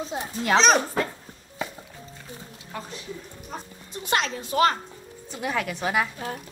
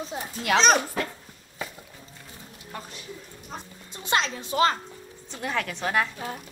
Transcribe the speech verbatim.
你要粉丝，好吃。怎么还更酸？怎么还更酸呢？嗯。